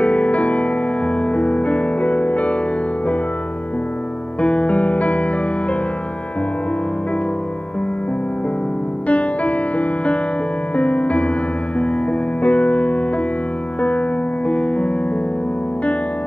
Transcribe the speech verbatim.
(no speech)